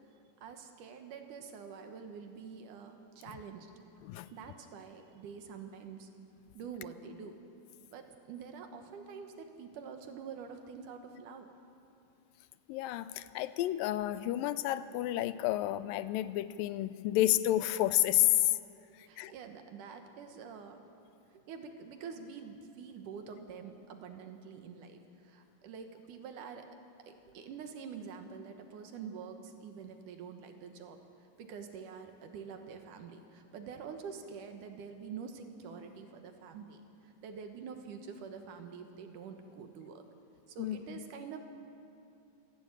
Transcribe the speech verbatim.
are scared that their survival will be uh, challenged. That's why they sometimes do what they do. But there are often times that people also do a lot of things out of love. Yeah, I think uh, humans are pulled like a magnet between these two forces. Yeah, that, that is uh yeah bec- because we feel both of them abundantly in life. Like people are uh, in the same example that a person works even if they don't like the job because they are they love their family, but they're also scared that there'll be no security for the family, that there'll be no future for the family if they don't go to work. So it is kind of